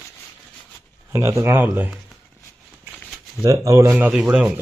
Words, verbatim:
അതിനകത്ത് കാണാമല്ലേ ഇത് അതുപോലെ തന്നെ അത് ഇവിടെ ഉണ്ട്.